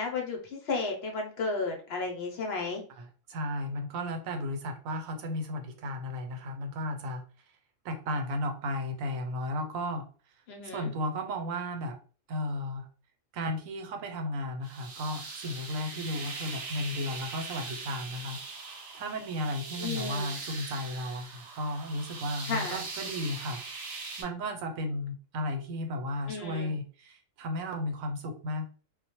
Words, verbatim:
วันหยุดพิเศษในวันเกิดอะไรอย่างงี้ใช่ไหม? อา ใช่ มันก็แล้วแต่บริษัทว่าเขาจะมีสวัสดิการอะไรนะคะ มันก็อาจจะแตกต่างกันออกไป แต่อย่างน้อยเราก็ อือฮส่วนตึ ัวก็มองว่าแบบ เอ่อ การที่เข้าไปทำงานน่ะค่ะ ก็สิ่งแรก ๆ ที่ดูก็คือแบบเงินเดือน แล้วก็สวัสดิการนะคะ ถ้ามันมีอะไรที่อมันแบบว่าืม จูงใจเราอะค่ะ ก็รู้สึกว่าค่มันก็ ะ ก็ดีค่ะ มันก็อาจจะเป็นอะไรที่แบบว่าอืช่วยม ทำให้เรามีความสุขมาก